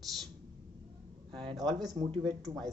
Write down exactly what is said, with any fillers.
and always motivate to myself